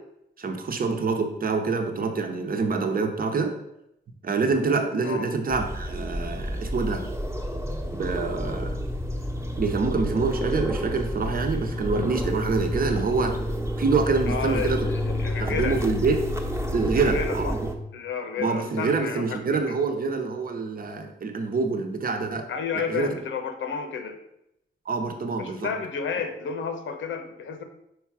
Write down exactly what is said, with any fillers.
عشان بتخش بقى بطولات وبتاع وكده، بطولات يعني لازم بقى دوليه وبتاع وكده. آه لازم تلعب، لازم لازم تلعب آه اسمه إيه ده، ب- بيسموه كان بيسموه مش فاكر مش فاكر الصراحه يعني، بس كان ورنيش تقريبا حاجه زي كده، اللي هو في نوع كده من اه السمنه كده تستخدمه في الغيره. البيت. الغيره اه. اه ما هو الغيره بس الغيره، بس السمنه مش وحاجات الغيره زي اللي كده. هو الغيره اللي هو ال- الانبوب والبتاع ده، ايوه لا ايوه فاهم، غيره. بتبقى برطمان كده. اه برطمان بشوف لها بالظبط. فيديوهات لونها اصفر كده، بحيث